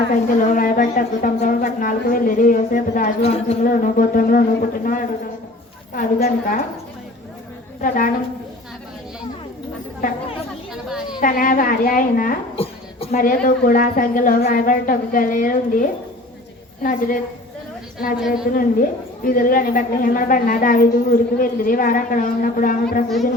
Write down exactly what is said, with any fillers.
సంఖ్యలో రాయబడ్డకు తమ తమ పట్టణాలకు వెళ్ళి యోసేపు రాజు వంశంలోను గోత్రంలోను పుట్టినవాడు కాదు కనుక ప్రధానం తన భార్య అయిన మరియతో కూడా సంఖ్యలో రాయబడ్డకు గలిలయ నుండి నజరేతు నజరేతు నుండి యూదులలోని బెత్లెహేము అనబడిన దావీదు ఊరికి వెళ్ళి వారు అక్కడ ఉన్నప్పుడు ఆమె ప్రసవించిన